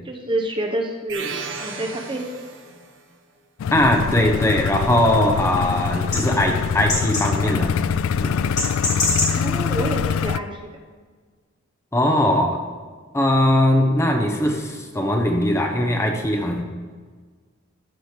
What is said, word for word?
就是学的是，哦，对，他对，啊，对对，然后啊、呃，就是 I I C 方面的。哦，我也是学 I T 的。哦，呃，那你是什么领域的啊因为 I T 很